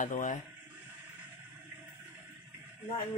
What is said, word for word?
by the way. Not